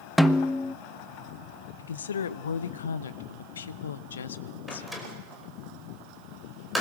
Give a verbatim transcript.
Consider it worthy conduct of the pupil of Jesuits.